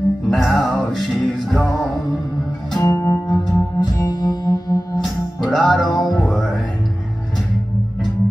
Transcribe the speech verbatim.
Now she's gone, but I don't worry.